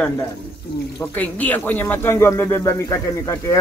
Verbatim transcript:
ndani. Wakaingia kwenye matangi wamebeba mikate mikate